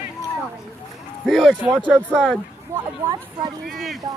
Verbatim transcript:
Felix, watch outside. Watch Freddy.